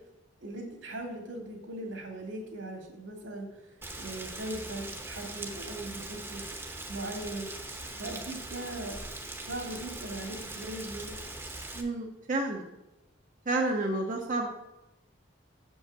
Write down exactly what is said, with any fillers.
ان انت تحاولي ترضي كل اللي حواليكي علشان مثلا خايفه تتحركي او بشكل معين، فاكيد ده صعب جدا عليكي. فعلا فعلا الموضوع صعب.